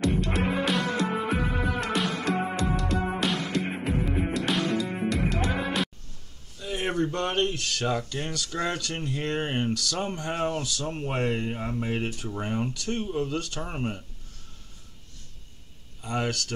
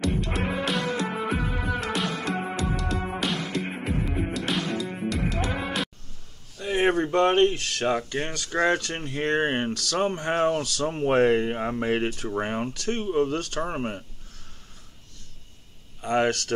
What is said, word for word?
Hey everybody, Shotgun Scratching here, and somehow, in some way, I made it to round two of this tournament. I still